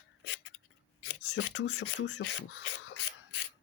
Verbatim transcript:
Surtout, surtout, surtout.